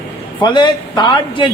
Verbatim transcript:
ফলে তার যে